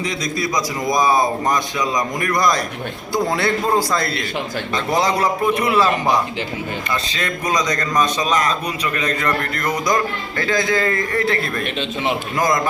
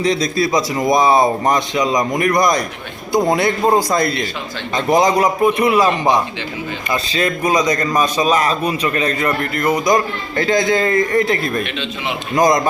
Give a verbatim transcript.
দেখতেই পাচ্ছেন, ওয়াও মাশাআল্লাহ মনির ভাই তো অনেক বড় সাইজের, আর গলাগুলা প্রচুর লম্বা, আর শেপ গুলা দেখেন মাশাআল্লাহ আগুন চোখের এক জোড়া বিউটি কবুতর। এটা যে এইটা কি ভাই? এটা হচ্ছে নর।